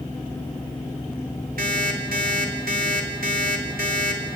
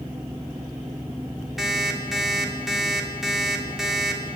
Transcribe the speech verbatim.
(no speech)